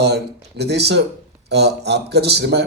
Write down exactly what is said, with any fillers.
Nitesh sir, आपका जो cinema